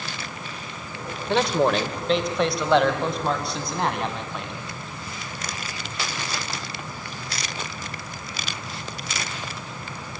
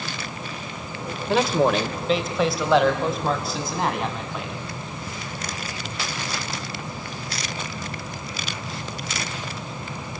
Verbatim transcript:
The next morning, Bates placed a letter postmarked Cincinnati on my plate.